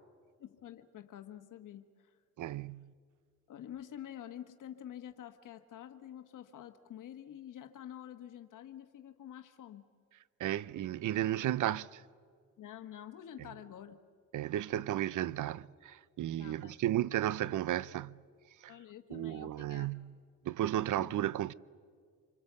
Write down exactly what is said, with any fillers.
Olha, por acaso não sabia. É, Olha, mas também, olha, entretanto também já está a ficar tarde e uma pessoa fala de comer e já está na hora do jantar e ainda fica com mais fome. é, e ainda não jantaste. Não, não, vou jantar agora. É, deixa-te então ir jantar. E Tá eu bem. gostei muito da nossa conversa. Olha, eu também, O, eh, obrigada. depois, noutra altura,